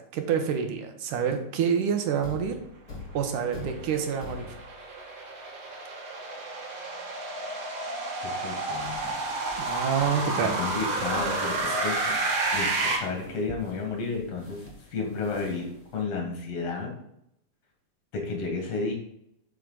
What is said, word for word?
¿Qué preferiría? ¿Saber qué día se va a morir o saber de qué se va a morir? No, que está complicado. Saber qué día me voy a morir, entonces siempre va a vivir con la ansiedad de que llegue ese día.